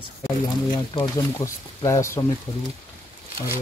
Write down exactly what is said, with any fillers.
हाम्रो यहाँ टर्जमको प्राय श्रमिकहरू